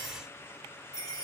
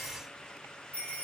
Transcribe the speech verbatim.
(no speech)